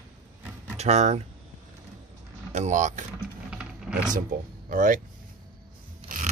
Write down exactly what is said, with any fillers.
turn, and lock. That's simple. All right?